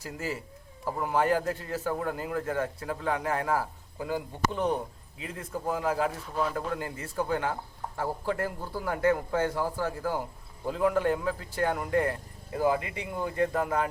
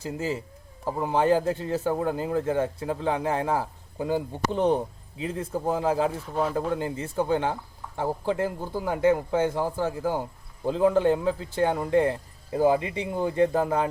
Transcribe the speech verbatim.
వచ్చింది. అప్పుడు మాజీ అధ్యక్షుడు చేస్తా కూడా నేను కూడా జర చిన్నపిల్లాడిని, ఆయన కొన్ని బుక్కులు గిడి తీసుకుపోయినా గాడి తీసుకుపోవాలంటే కూడా నేను తీసుకుపోయినా. నాకు ఒక్కటేం గుర్తుందంటే ముప్పై ఐదు సంవత్సరాల క్రితం ఒలిగొండలో ఎంఎఫ్ ఇచ్చే అని ఉండే, ఏదో ఎడిటింగ్ చేద్దాం